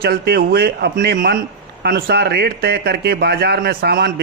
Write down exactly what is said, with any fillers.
चलते हुए अपने मन अनुसार रेट तय करके बाजार में सामान